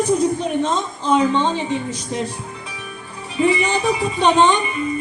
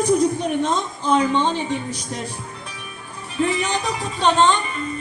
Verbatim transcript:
çocuklarına armağan edilmiştir. Dünyada kutlanan